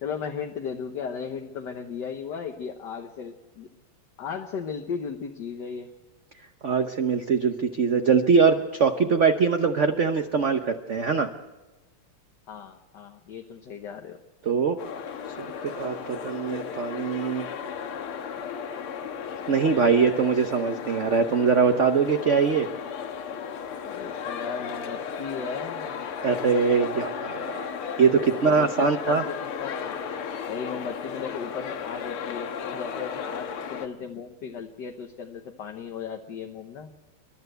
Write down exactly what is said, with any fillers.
चलो मैं हिंट दे दूं क्या? अरे हिंट तो मैंने दिया ही हुआ है कि आग से आग से मिलती जुलती चीज है ये। आग से मिलती जुलती चीज है, जलती और चौकी पे बैठी है, मतलब घर पे हम इस्तेमाल करते हैं, है ना? हाँ हाँ, ये तुम सही जा रहे हो। तो बर्तन में पानी नहीं भाई, ये तो मुझे समझ नहीं आ रहा है, तुम जरा बता दोगे क्या ये? अरे ये तो कितना आसान था। मोमबत्ती में जब ऊपर से आग होती है तो जैसे आग पिघलते मोम पिघलती है तो उसके अंदर से पानी हो जाती है मोम ना।